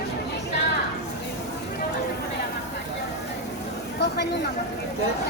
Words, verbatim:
Open mo naman.